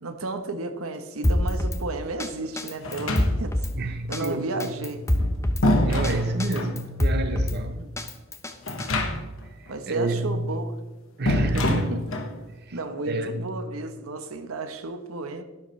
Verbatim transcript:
Não tem autoria conhecida, mas o poema existe, né? Pelo menos. Eu não viajei. Não, é esse mesmo. Olha só. Mas você é... achou boa. Não, muito é... boa mesmo. Nossa, ainda achou o poema.